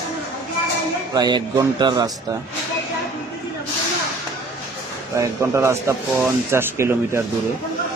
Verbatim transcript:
প্রায় এক ঘন্টার রাস্তা, প্রায় এক ঘন্টার রাস্তা পঞ্চাশ কিলোমিটার দূরে।